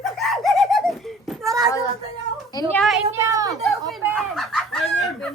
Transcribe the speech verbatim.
Inyo, inyo. Open.